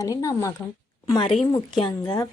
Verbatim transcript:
అని నమ్మకం. మరీ ముఖ్యంగా